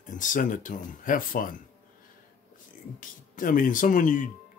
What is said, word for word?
and send it to them. Have fun. I mean, someone you